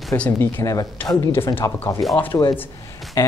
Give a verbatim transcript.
person B can have a totally different type of coffee afterwards.